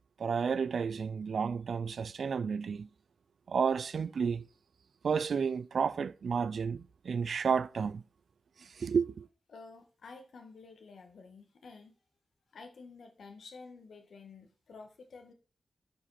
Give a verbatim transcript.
prioritizing long term sustainability, or simply pursuing profit margin in short term. Uh, I completely agree, and I think the tension between profitable